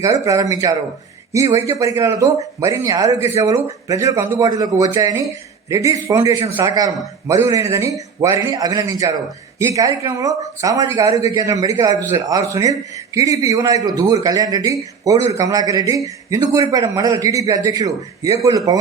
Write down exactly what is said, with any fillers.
గారు ప్రారంభించారు. ఈ వైద్య పరికరాలతో మరిన్ని ఆరోగ్య సేవలు ప్రజలకు అందుబాటులోకి వచ్చాయని, రెడ్డిస్ ఫౌండేషన్ సహకారం మరువలేనిదని వారిని అభినందించారు. ఈ కార్యక్రమంలో సామాజిక ఆరోగ్య కేంద్రం medical officer or Sunil, TDP యువ నాయకులు దువ్వూరు కళ్యాణ్ రెడ్డి, కోడూరు కమలాకర్ రెడ్డి, ఇందుకూరిపేట మండల టీడీపీ అధ్యక్షుడు ఏకొల్లు పవన్